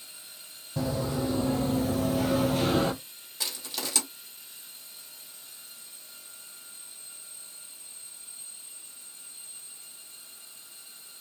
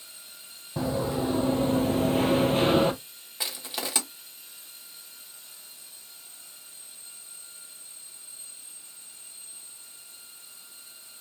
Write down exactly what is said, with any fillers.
(no speech)